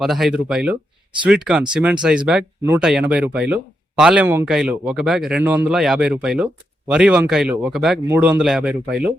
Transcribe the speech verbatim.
పదహైదు రూపాయలు. Sweet corn cement size bag నూట ఎనభై రూపాయలు. పాలెం వంకాయలు ఒక బ్యాగ్ రెండు వందల యాభై రూపాయలు. వరి వంకాయలు ఒక బ్యాగ్ మూడు వందల యాభై రూపాయలు.